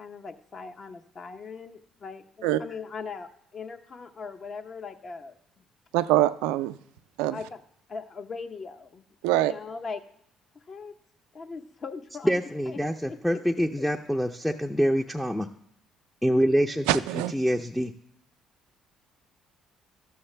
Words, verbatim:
kind of like si- on a siren, like mm. I mean on a intercom or whatever, like a like a um a, like a, a, a radio, right? You know, like what? That is so traumatizing. Stephanie, that's a perfect example of secondary trauma in relation to P T S D.